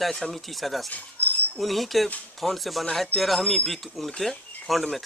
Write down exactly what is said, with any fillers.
पंचायत समिति सदस्य उन्हीं के फंड से बना है। तेरहवीं वित्त उनके फंड में